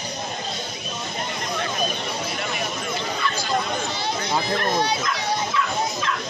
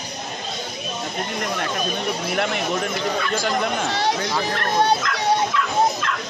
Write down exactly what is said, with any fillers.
নিলামে golden ticket পর্যন্ত নিলাম না আঠারো